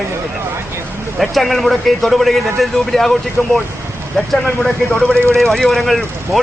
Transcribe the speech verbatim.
ലക്ഷങ്ങൾ മുടക്കി തൊടുപുഴയിൽ നെഞ്ചൽ ജൂബിലി ആഘോഷിക്കുമ്പോൾ ലക്ഷങ്ങൾ മുടക്കി തൊടുപുഴയുടെ വഴിയോരങ്ങൾ